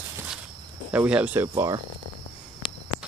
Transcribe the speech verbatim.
that we have so far.